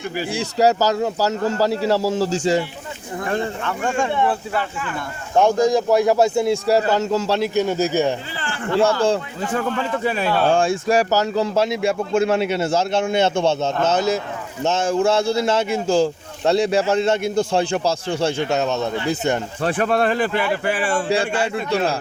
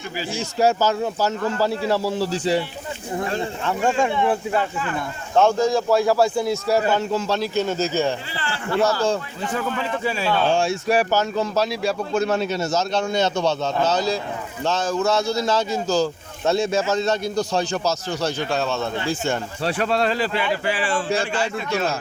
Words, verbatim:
Square পান company কিনা বন্ধ দিছে, আমরা তো বলতে পারতেছি না। তাও তো এই যে পয়সা পাইছেন স্কয়ার পান কোম্পানি কেনে দেখে, ওরা তো কোম্পানি তো কেনে, হ্যাঁ স্কয়ার পান কোম্পানি ব্যাপক পরিমাণে কেনে, যার কারণে এত বাজার। না হলে না, ওরা যদি না কিনতো তাহলে ব্যাপারীরা কিন্তু ছয়শো পাঁচশো ছয়শো টাকা বাজারে, বুঝছেন? ছয়শো বাজার হলে পেট উঠতো না।